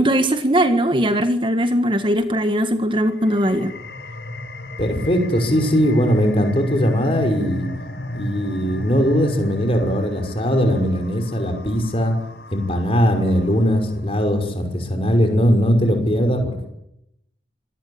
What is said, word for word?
punto de vista final, ¿no? Y a ver si tal vez en Buenos Aires por ahí nos encontramos cuando vaya. Perfecto, sí, sí, bueno, me encantó tu llamada y, y no dudes en venir a probar el asado, la milanesa, la pizza, empanada, medialunas, helados artesanales, no, no te lo pierdas porque